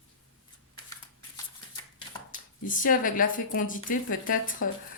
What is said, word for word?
Ici, avec la fécondité, peut-être